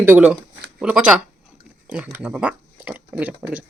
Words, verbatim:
কিন্তু ওগুলো ওগুলো পচা না না বাবা, ওদিকে যাও ওদিকে যাও।